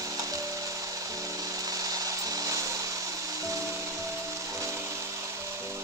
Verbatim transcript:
(no speech)